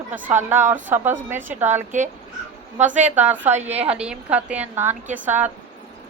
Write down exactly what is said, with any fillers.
मसाला और सब्ज़ मिर्च डाल के मज़ेदार सा ये हलीम खाते हैं नान के साथ।